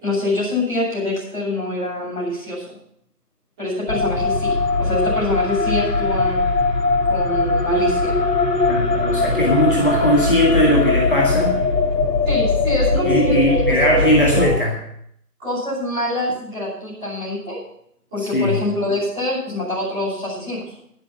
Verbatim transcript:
no sé, yo sentía que Dexter no era malicioso, pero este personaje sí, o sea, este personaje sí actúa con malicia. O sea, que es mucho más consciente de lo que le pasa. Sí, sí, es consciente. Y le da rienda suelta. Cosas malas gratuitamente, porque sí. Por ejemplo Dexter pues mataba a otros asesinos.